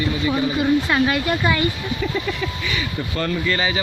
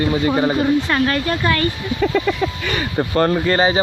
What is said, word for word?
phone करून सांगायचं काय तर फोन केलाय